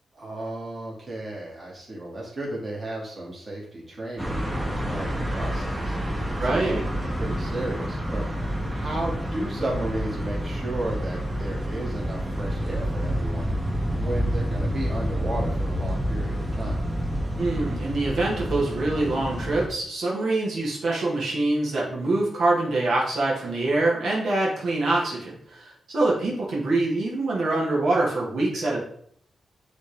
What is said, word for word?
Okay, I see. Well, that's good that they have some safety training during the process. Seems like Right. pretty serious, but how do submarines make sure that there is enough fresh air for everyone when they're going to be underwater for a long period of time? Hmm, In the event of those really long trips, submarines use special machines that remove carbon dioxide from the air and add clean oxygen so that people can breathe even when they're underwater for weeks at a